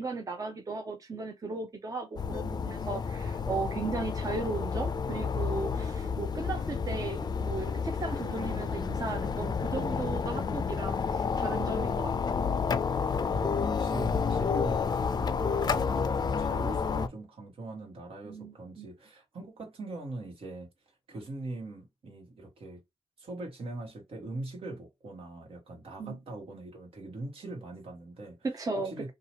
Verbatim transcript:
중간에 나가기도 하고 중간에 들어오기도 하고 그런 부분에서 어 굉장히 자유로운 점, 그리고 뭐 끝났을 때 뭐 이렇게 책상에서 돌리면서 인사하는 거, 그 정도가 한국이랑 다른 점인 것 같아요. 좀 강조하는 나라여서 그런지 한국 같은 경우는 이제 교수님이 이렇게 수업을 진행하실 때 음식을 먹거나 약간 음. 나갔다 오거나 이러면 되게 눈치를 많이 봤는데 그쵸. 확실히